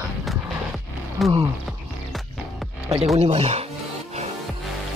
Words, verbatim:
Ada kuning mana?